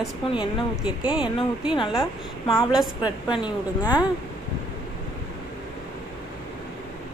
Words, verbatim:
Spoon எண்ணெய் ஊற்றிருக்கேன். எண்ணெய் ஊற்றி நல்லா மாவில் ஸ்ப்ரெட் பண்ணி விடுங்க.